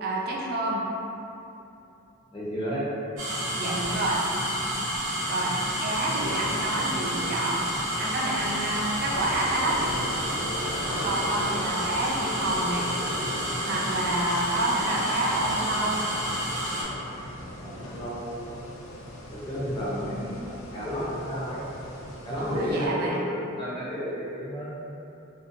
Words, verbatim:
À, trái thơm. Thì dừa đấy. Dạ đúng rồi. Rồi, cái lá thì anh nói thì mình chọn. Anh có thể ăn các quả đó. Còn con thì là cá chim hồng này. Hoặc là có thể là cá ô long. Dạ vâng.